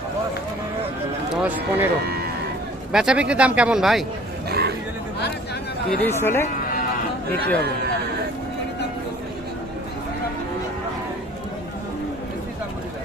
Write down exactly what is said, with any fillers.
দশ পনেরো। বেচা বিক্রির দাম কেমন ভাই? তিরিশ হলে বিক্রি হবে।